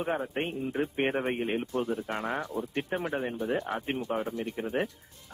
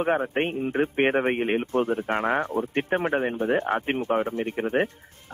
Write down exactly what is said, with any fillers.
விவகாரத்தை இன்று பேரவையில் எழுப்புவதற்கான ஒரு திட்டமிடல் என்பது அதிமுகவிடம் இருக்கிறது.